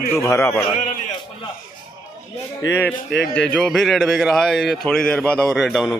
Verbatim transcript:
कद्दू भरा पड़ा है। ये एक जो भी रेट बिक रहा है ये थोड़ी देर बाद और रेट डाउन